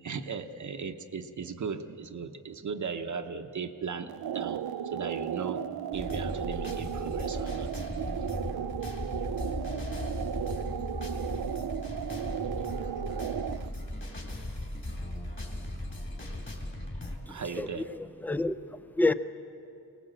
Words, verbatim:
it's, it's it's good. It's good. It's good that you have your day planned down so that you know if you're actually making progress or not. How you doing? Yeah.